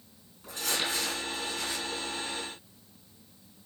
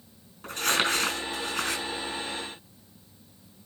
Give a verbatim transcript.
(no speech)